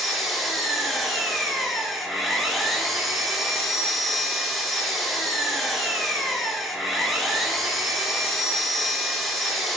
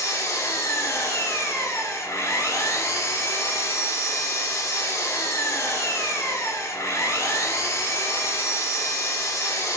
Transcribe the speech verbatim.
(no speech)